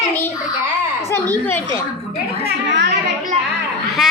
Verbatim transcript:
நீ போயிட்டு